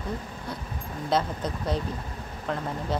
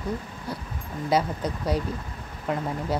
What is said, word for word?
अंडा भात खुआबी आपण मैंने भी